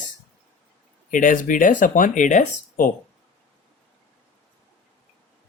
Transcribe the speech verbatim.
A dash B dash upon A dash O.